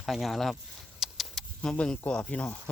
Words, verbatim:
ขายงานแล้วครับมาเบิ่งกว่าพี่น้อง